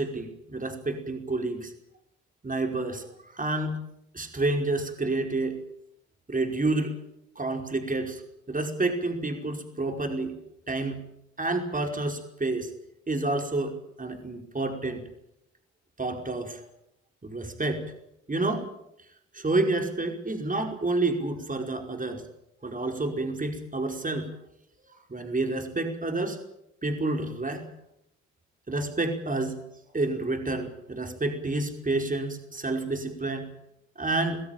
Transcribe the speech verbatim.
Respecting colleagues, neighbors, and strangers create a reduced conflicts. Respecting people's properly time and personal space is also an important part of respect. You know, showing respect is not only good for the others but also benefits ourselves. When we respect others, people re- respect us in return. Respect is patience, self discipline, and